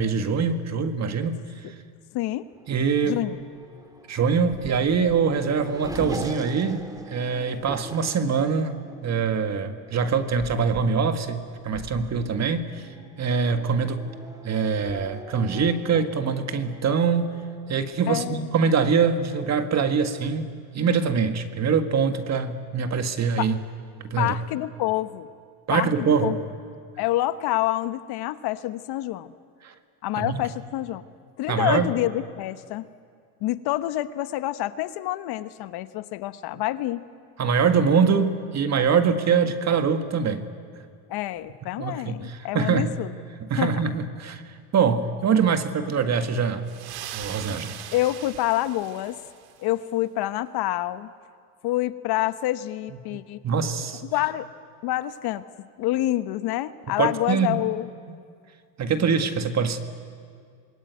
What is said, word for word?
mês de junho, julho, imagino. Sim, E junho. junho, e aí eu reservo um hotelzinho aí é, e passo uma semana, é, já que eu tenho trabalho home office, fica mais tranquilo também, é, comendo é, canjica e tomando quentão. É, o que que você me É, recomendaria de lugar para ir assim, imediatamente? Primeiro ponto para me aparecer aí no planejamento. Parque do Povo. Parque do Parque do Povo Povo é o local onde tem a festa de São João. A maior festa de São João. a trinta e oito maior. dias de festa, de todo jeito que você gostar. Tem Simone Mendes também, se você gostar. Vai vir. A maior do mundo e maior do que a de Caruaru também. É, Ok. também. É um absurdo. Bom, e onde mais você foi pro Nordeste já, ô Rosângela? Eu fui para Alagoas, eu fui para Natal, fui para Sergipe, Nossa, vários, vários cantos lindos, né? pode Alagoas é ser. o Aqui é turística, você pode.